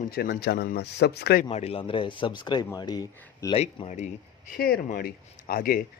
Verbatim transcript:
ಮುಂಚೆ ನನ್ನ ಚಾನಲ್ನ ಸಬ್ಸ್ಕ್ರೈಬ್ ಮಾಡಿಲ್ಲ ಅಂದರೆ ಸಬ್ಸ್ಕ್ರೈಬ್ ಮಾಡಿ, ಲೈಕ್ ಮಾಡಿ, ಶೇರ್ ಮಾಡಿ. ಹಾಗೆ